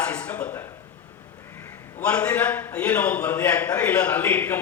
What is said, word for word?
ಇಸ್ಕ ಬರ್ತಾರೆ. ವರದಿನ ಏನೋ ಒಂದು ವರದಿ ಹಾಕ್ತಾರೆ, ಇಲ್ಲ ಅಲ್ಲಿ ಇಟ್ಕೊಂಡ್